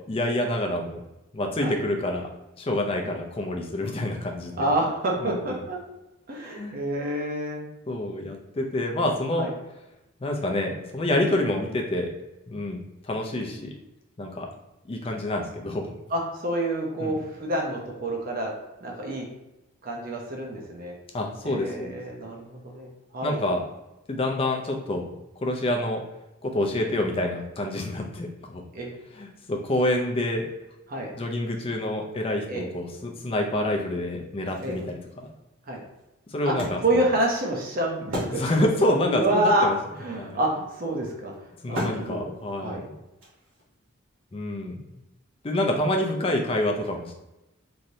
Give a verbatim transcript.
嫌々ながらも、まあ、ついてくるからしょうがないから子守りするみたいな感じであへえそうやっててまあその、はい、なんですかねそのやり取りも見てて、うん、楽しいしなんかいい感じなんですけどあそういうこう、うん、普段のところからなんかいい感じがするんですねあそうです、えー、なるほどね、はい、なんかでだんだんちょっと殺し屋のこと教えてよみたいな感じになってこうえそう公園ではい、ジョギング中の偉い人をこう ス, スナイパーライフルで狙ってみたりとか、はい、それをなんかこういう話もしちゃうんですねそうなんかそうなってます、ね、あそうですかそんな何かはい、はい、うんでなんかたまに深い会話とかも